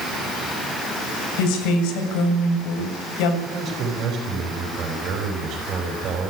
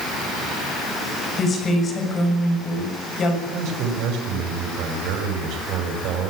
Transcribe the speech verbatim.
His face had grown wrinkled. Yep. That's good. That's good. You're very good. It's for the fellow.